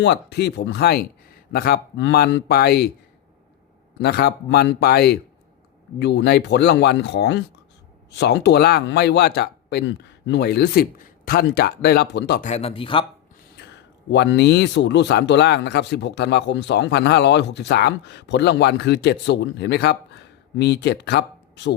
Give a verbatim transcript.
งวดที่ผมให้นะครับมันไปนะครับมันไปอยู่ในผลรางวัลของสองตัวล่างไม่ว่าจะเป็นหน่วยหรือสิบท่านจะได้รับผลตอบแทนทันทีครับวันนี้สูตรรูดสามตัวล่างนะครับสิบหกธันวาคมสองพันห้าร้อยหกสิบสามผลรางวัลคือเจ็ดสิบเห็นไหมครับมีเจ็ดครับ